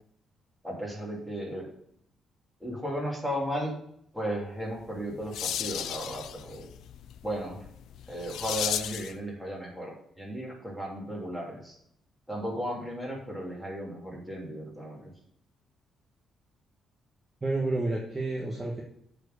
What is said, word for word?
a pesar de que el juego no ha estado mal, pues hemos perdido todos los partidos, la verdad, pero bueno, eh, ojalá el año que viene les vaya mejor. Y en ligas pues van regulares. Tampoco van primeros, pero les ha ido mejor que en Libertadores. Bueno, pero mira que, o sea, lo que